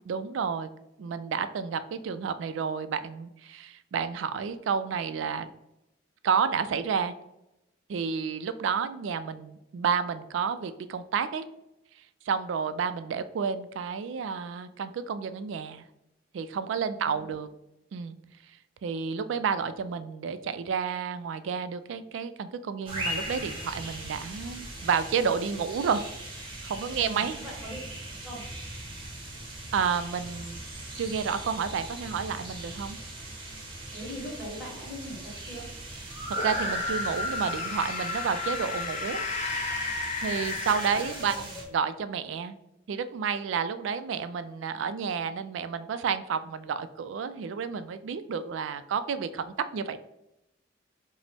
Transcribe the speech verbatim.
Đúng rồi, mình đã từng gặp cái trường hợp này rồi. Bạn bạn hỏi câu này là có đã xảy ra. Thì lúc đó nhà mình ba mình có việc đi công tác ấy, xong rồi ba mình để quên cái, a, căn cước công dân ở nhà, thì không có lên tàu được. Ừm, thì lúc đấy ba gọi cho mình để chạy ra ngoài ga đưa cái cái căn cước công dân, nhưng mà lúc đấy điện thoại mình đã vào chế độ đi ngủ rồi, không có nghe máy. Bạn có bị không? À, mình chưa nghe rõ câu hỏi bạn, có thể hỏi lại mình được hông? Thế thì lúc đấy bạn đã đi ngủ thật chưa? Thật ra thì mình chưa ngủ nhưng mà điện thoại mình nó vào chế độ ngủ. Thì sau đấy ba gọi cho mẹ, thì rất may là lúc đấy mẹ mình, à, ở nhà nên mẹ mình có sang phòng mình gọi cửa, thì lúc đấy mình mới biết được là có cái việc khẩn cấp như vậy.